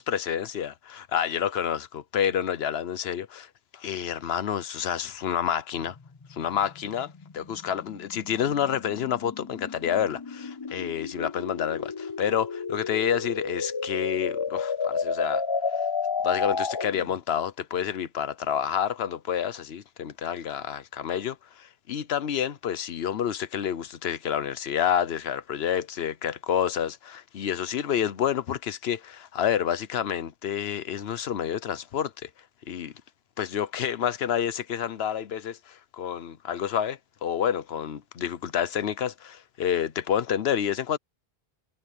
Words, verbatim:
presencia. Ah, yo lo conozco, pero no, ya hablando en serio. Eh, hermanos, o sea, es una máquina. Es una máquina. Tengo que buscarla. Si tienes una referencia, una foto, me encantaría verla. Eh, si me la puedes mandar algo más. Pero lo que te voy a decir es que, uf, parce, o sea, básicamente usted quedaría montado. Te puede servir para trabajar cuando puedas, así, te metes al, al camello. Y también, pues sí, hombre, usted que le gusta, usted que la universidad, descargar proyectos, descargar cosas, y eso sirve y es bueno porque es que, a ver, básicamente es nuestro medio de transporte. Y pues yo que más que nadie sé que es andar, hay veces con algo suave, o bueno, con dificultades técnicas, eh, te puedo entender, y es en cuanto